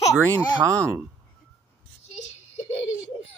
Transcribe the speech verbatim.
Green tongue.